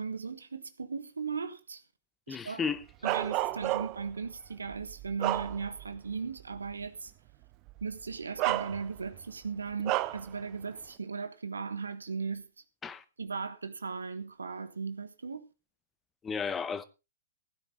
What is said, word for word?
einen Gesundheitsberuf gemacht. Weil es dann irgendwann günstiger ist, wenn man halt mehr verdient. Aber jetzt müsste ich erstmal bei der gesetzlichen dann, also bei der gesetzlichen oder privaten halt demnächst privat bezahlen quasi, weißt du? Ja, ja, also